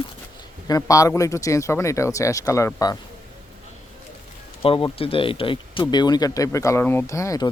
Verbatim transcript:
এখানে পারগুলো একটু চেঞ্জ পাবেন, এটা হচ্ছে অ্যাশ কালার পার। পরবর্তীতে এটা একটু বেগুনি টাইপের কালারের মধ্যে, এটা